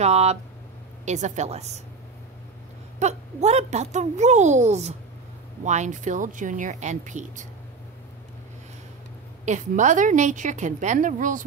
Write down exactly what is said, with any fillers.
job is a Phyllis. But what about the rules? Whined Phil Junior and Pete. If Mother Nature can bend the rules